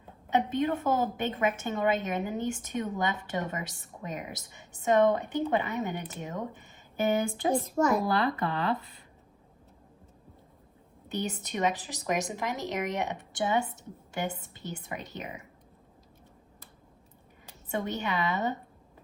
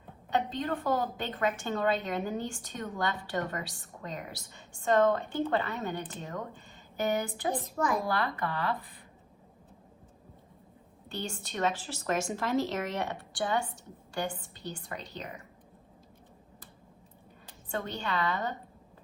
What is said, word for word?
a beautiful big rectangle right here, and then these two leftover squares. So I think what I'm gonna do is just block off these two extra squares and find the area of just this piece right here. So we have